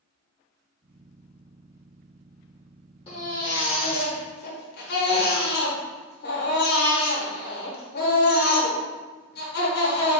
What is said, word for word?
(no speech)